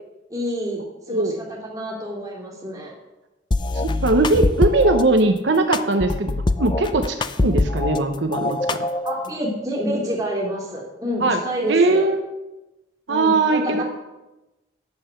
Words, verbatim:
いい過ごし方かなと思いますね。海, 海の方に行かなかったんですけど、もう結構近いんですかね、バンクーバーの地から。あ、ビーチ、ビーチがあります。うん、はい、近いです。えー、ああ、行けな